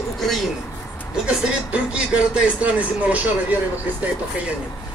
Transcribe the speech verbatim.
Украины. Благословит другие города и страны земного шара верой во Христа и покаянием.